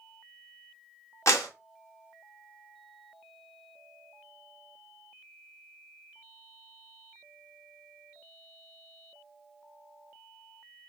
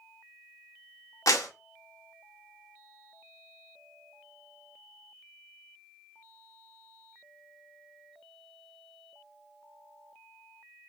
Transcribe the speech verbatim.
(no speech)